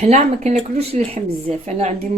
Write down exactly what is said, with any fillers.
هنا ما كناكلوش اللحم بزاف. انا عندي